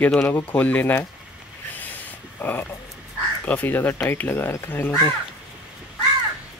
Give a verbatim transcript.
ये दोनों को खोल लेना है। काफ़ी ज़्यादा टाइट लगा रखा है इन्होंने।